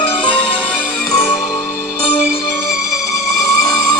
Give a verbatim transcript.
(no speech)